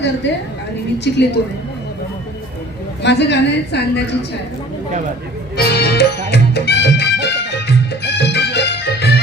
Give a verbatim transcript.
करते आणि मी चिखलीतून. माझं गाणं आहे चांदण्याची छाया.